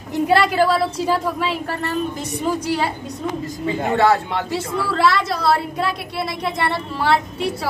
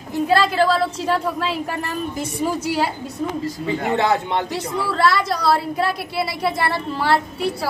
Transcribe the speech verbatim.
इनकरा के रवा लोग चिन्हत होगा, इनका नाम विष्णु जी है, विष्णु विष्णु राज विष्णु राज और इनकरा के के नहीं जानत मालती।